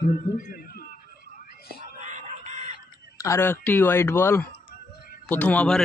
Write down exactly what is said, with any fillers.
আরও একটি white ball প্রথম ওভারে